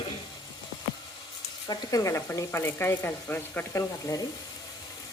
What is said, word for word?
कटकन घाला पण हे पाले काय काय कटकन घातल्याने